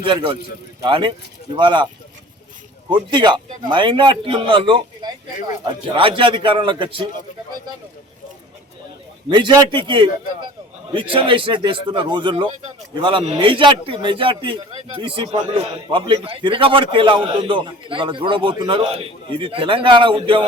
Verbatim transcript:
జరగవచ్చు. కానీ ఇవాళ కొద్దిగా మైనార్టీ ఉన్న వాళ్ళు రాజ్యాధికారంలోకి వచ్చి మెజార్టీకి భిక్షం వేసినట్టు వేస్తున్న రోజుల్లో ఇవాళ majority majority BC public public తిరగబడితే ఎలా ఉంటుందో ఇవాళ చూడబోతున్నారు. ఇది తెలంగాణ ఉద్యమం